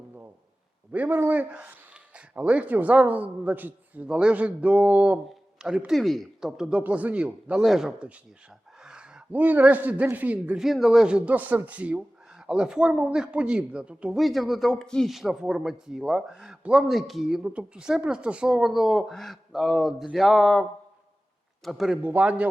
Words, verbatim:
ну, вимерли, але іхтіозавр, значить, належить до рептилії, тобто до плазунів, належав точніше. Ну і нарешті дельфін. Дельфін належить до савців, але форма в них подібна, тобто витягнута оптична форма тіла, плавники, ну, тобто все пристосовано а, для перебування